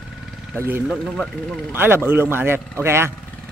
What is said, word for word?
Tại vì nó, nó, nó nói là bự luôn mà nha. Ok ha.